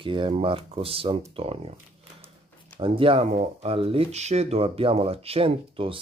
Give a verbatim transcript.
che è Marcos Antonio. Andiamo a Lecce, dove abbiamo la centosessanta